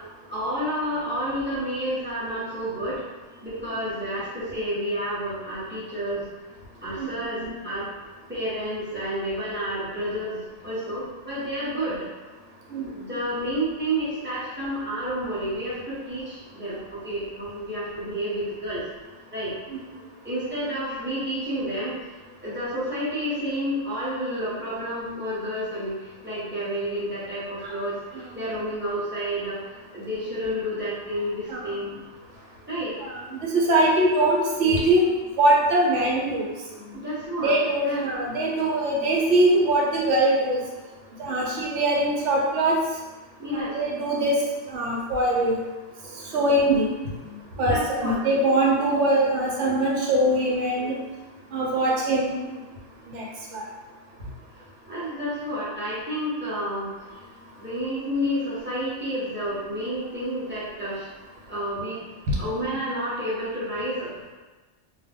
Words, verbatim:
all our, all the meals are not so good because, as per say, we have uh, our teachers, our sirs, Mm-hmm. our parents, and even our brothers also. Well, they are good. The main thing it starts from our own only. We have to teach them, okay, how we have to behave with girls, right? Instead of we teaching them, the society is seeing all uh, problem for girls only, like they're wearing that type of clothes, they're roaming outside, uh, they shouldn't do that thing, this thing, right? The society don't see the what the man does. That's what. They don't. The Uh, they know. They see what the girl does. Uh, she wearing short clothes. Uh, yes, they do this uh, for showing the that's person. Uh, what. they want to uh, someone show him and uh, watch him. That's why. That's, that's what I think. Um, mainly, society is the main thing that uh, sh- uh, we women are not able to rise up.